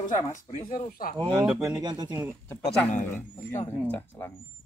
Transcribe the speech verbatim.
rusak Mas, beri. Rusak. Oh. Ngandep ini kan sing cepet nah. Pecah selang.